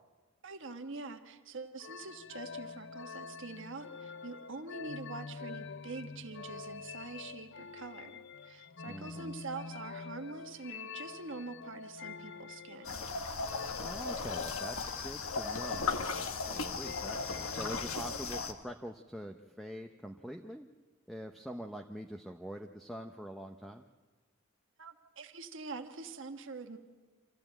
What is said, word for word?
Right on, yeah. So since it's just your freckles that stand out, you only need to watch for any big changes in size, shape, or color. Freckles Hmm. themselves are harmless and are just a normal part of some people's skin. Okay, that's good to know. Sweet, excellent. So is it possible for freckles to fade completely if someone like me just avoided the sun for a long time? Now, if you stay out of the sun for